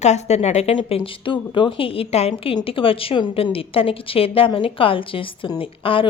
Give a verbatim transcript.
కాస్త నడకని పెంచుతూ రోహి ఈ టైంకి ఇంటికి వచ్చి ఉంటుంది. తనకి చేద్దామని కాల్ చేస్తుంది. ఆ